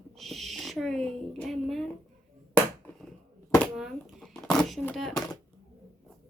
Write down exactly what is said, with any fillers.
Şöyle hemen. Tamam. Şunu da